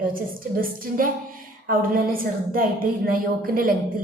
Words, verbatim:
കേട്ടോ. ചെസ്റ്റ് ബെസ്റ്റിൻ്റെ അവിടെ നിന്ന് തന്നെ ചെറുതായിട്ട് ഇന്ന യോക്കിൻ്റെ ലെങ്ത്തിൽ